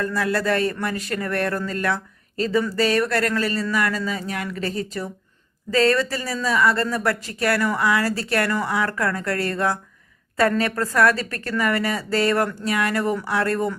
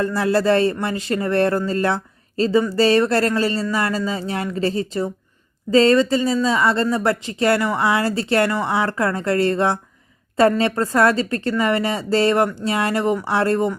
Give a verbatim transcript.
നല്ലതായി മനുഷ്യന് വേറൊന്നില്ല. ഇതും ദൈവകരങ്ങളിൽ നിന്നാണെന്ന് ഞാൻ ഗ്രഹിച്ചു. ദൈവത്തിൽ നിന്ന് അകന്ന് ഭക്ഷിക്കാനോ ആനന്ദിക്കാനോ ആർക്കാണ് കഴിയുക? തന്നെ പ്രസാദിപ്പിക്കുന്നവന് ദൈവം ജ്ഞാനവും അറിവും